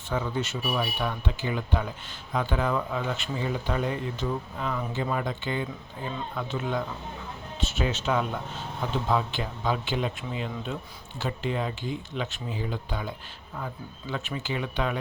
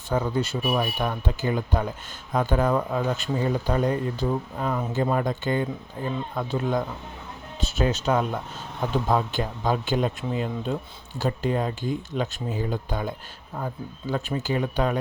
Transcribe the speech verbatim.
ಸರದಿ ಶುರು ಆಯಿತಾ ಅಂತ ಕೇಳುತ್ತಾಳೆ. ಆ ಥರ ಲಕ್ಷ್ಮಿ ಹೇಳುತ್ತಾಳೆ, ಇದು ಹಂಗೆ ಮಾಡೋಕ್ಕೆ ಅದು ಲ ಶ್ರೇಷ್ಠ ಅಲ್ಲ, ಅದು ಭಾಗ್ಯ ಭಾಗ್ಯಲಕ್ಷ್ಮಿ ಎಂದು ಗಟ್ಟಿಯಾಗಿ ಲಕ್ಷ್ಮಿ ಹೇಳುತ್ತಾಳೆ. ಲಕ್ಷ್ಮಿ ಕೇಳುತ್ತಾಳೆ,